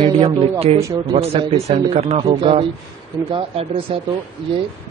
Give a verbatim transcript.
Medium लिख के WhatsApp पे सेंड करना होगा। इनका एड्रेस है तो ये